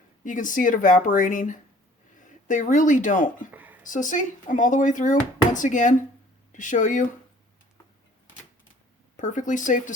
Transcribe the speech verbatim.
You can see it evaporating. They really don't. So see, I'm all the way through once again to show you. Perfectly safe to